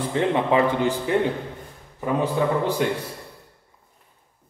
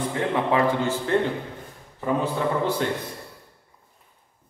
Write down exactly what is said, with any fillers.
espelho, na parte do espelho, para mostrar para vocês.